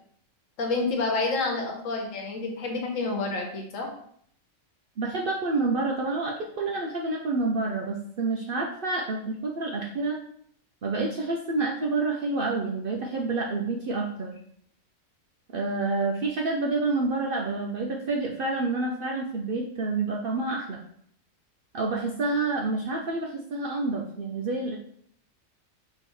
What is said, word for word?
طب أنتِ بقى بعيدًا عن الأطفال، يعني أنتِ بتحبي تاكلي من برّه أكيد صح؟ باحب آكل من برّه طبعًا، هو أكيد كلنا بنحب ناكل من برّه، بس مش عارفة في الفترة الأخيرة ما بقيتش أحس إن أكل برّه حلو أوي، يعني بقيت أحب لأ البيتي أكتر. آآ في حاجات باجيبها من برّه لأ، ب بقيت أتفاجئ فعلًا إن أنا فعلًا في البيت بيبقى طعمها أحلى، أو باحسّها مش عارفة ليه باحسّها أنضف، يعني زي ال